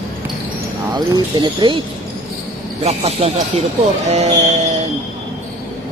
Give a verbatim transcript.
Ali penetrate. Drop pass lang sa zero four and